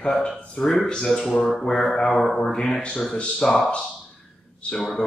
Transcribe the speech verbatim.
cut through, because that's where, where our organic surface stops. So we're going